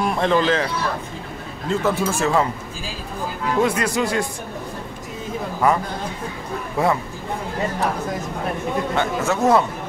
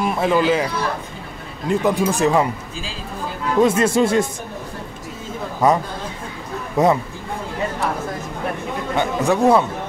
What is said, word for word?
I know le Newton thuna se ham. Who is this? Who is this? Huh? Who ham? Zaku ham.